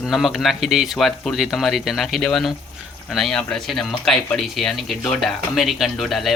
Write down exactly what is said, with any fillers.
નમક નાખી દઈ, સ્વાદ પૂરતી તમારી રીતે નાખી દેવાનું. અને અહીંયા આપણે છે ને મકાઈ પડી છે, યાની કે ડોડા, અમેરિકન ડોડા.